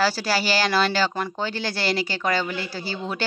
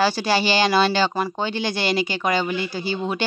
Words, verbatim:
তাৰপিছতে আহি আহি নয়নদে অকণমান কৈ দিলে যে এনেকৈ কৰে বুলি। তো সি বহুতে